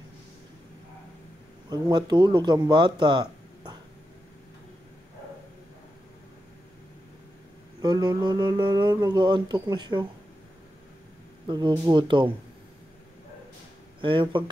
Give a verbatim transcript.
Pag matulog ang bata. Lolo, lolo, lolo, nag-aantok na siya. Nagugutom. Eh, yung pag